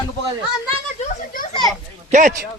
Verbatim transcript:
Catch.